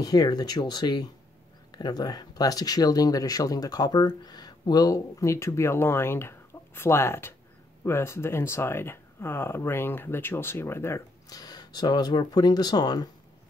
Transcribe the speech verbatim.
here that you'll see kind of the plastic shielding that is shielding the copper will need to be aligned flat with the inside uh, ring that you'll see right there. So as we're putting this on,